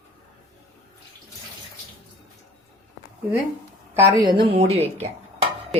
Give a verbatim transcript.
ഇത് കറി ഒന്ന് മൂടി വയ്ക്കാം.